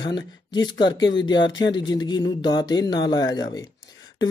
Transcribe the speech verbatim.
ਹਨ, ਜਿਸ ਕਰਕੇ ਵਿਦਿਆਰਥੀਆਂ ਦੀ ਜ਼ਿੰਦਗੀ ਨੂੰ ਦਾਅ 'ਤੇ ਨਾ ਲਾਇਆ ਜਾਵੇ।